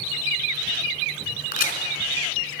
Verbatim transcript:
(no speech)